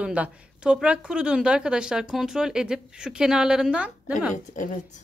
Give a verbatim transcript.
Toprak kuruduğunda arkadaşlar kontrol edip şu kenarlarından değil mi? Evet, evet.